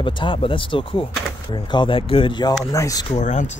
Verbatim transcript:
of a top, but that's still cool. We're gonna call that good, y'all. Nice score. On to